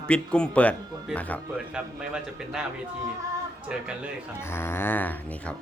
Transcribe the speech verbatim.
ปิดกลุ่มเปิดนะครับเปิดครับไม่ว่าจะเป็นหน้าเวทีเจอกันเลยครับอ่านี่ครับ